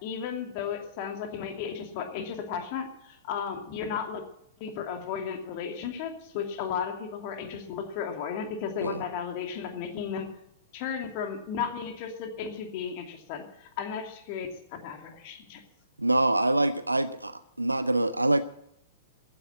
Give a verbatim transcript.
even though it sounds like you might be anxious about anxious attachment, um, you're not looking for avoidant relationships, which a lot of people who are anxious look for avoidant because they want that validation of making them turn from not being interested into being interested, and that just creates a bad relationship. No, I like, I, I'm not gonna, I like